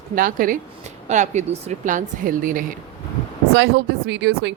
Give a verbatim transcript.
ना करें और आपके दूसरे प्लांट्स हेल्दी रहें. सो I hope this video is going